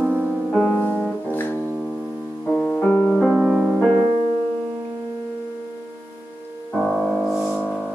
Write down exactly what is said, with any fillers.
(no speech)